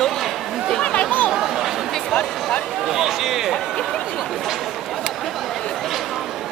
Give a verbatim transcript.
말고. 다시.